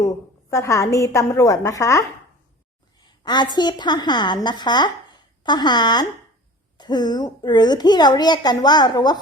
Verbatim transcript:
สถานีตำรวจนะคะอาชีพทหารนะคะทหารถือหรือที่เราเรียกกันว่ารั้ว